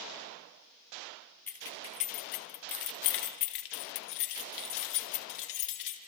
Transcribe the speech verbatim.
(no speech)